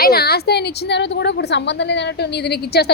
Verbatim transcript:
ఆయన ఆస్తి ఆయన ఇచ్చిన తర్వాత కూడా ఇప్పుడు సంబంధం లేదన్నట్టు నీది నీకు ఇచ్చేస్తా